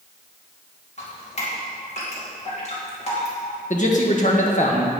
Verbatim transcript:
The gypsy returned to the fountain,